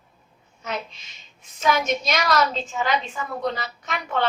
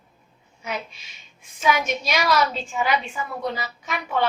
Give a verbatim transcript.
Baik, selanjutnya lawan bicara bisa menggunakan pola